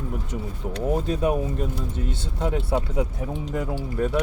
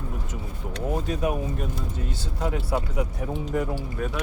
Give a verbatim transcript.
물증을 또 어디에다 옮겼는지 이 스타렉스 앞에다 대롱대롱 매달